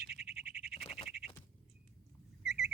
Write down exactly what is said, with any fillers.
(no speech)